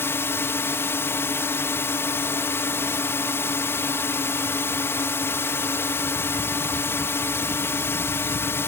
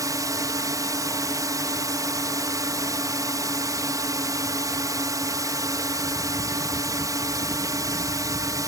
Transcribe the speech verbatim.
(no speech)